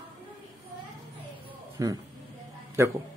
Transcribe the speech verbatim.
हम्म देखो